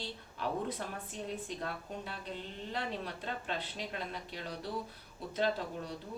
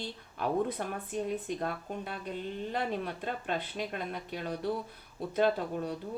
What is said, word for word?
ಅವರು ಸಮಸ್ಯೆಯಲ್ಲಿ ಸಿಗಾಕೊಂಡಾಗೆಲ್ಲ ನಿಮ್ಮ ಹತ್ರ ಪ್ರಶ್ನೆಗಳನ್ನು ಕೇಳೋದು, ಉತ್ತರ ತಗೊಳ್ಳೋದು,